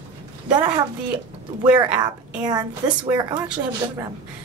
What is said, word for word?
Then I have the Wear app, and this Wear, oh, actually I have a different app.